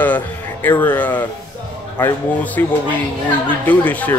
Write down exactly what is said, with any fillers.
Uh, era, uh, I will see what we, we, we do this year.